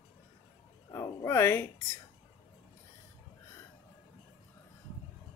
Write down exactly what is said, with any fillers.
All right.